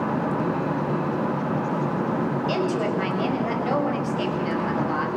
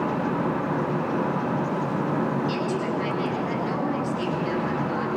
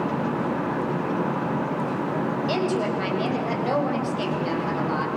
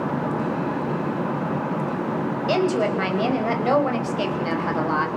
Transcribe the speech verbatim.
Into it, my man, and let no one escape from that hug a lot.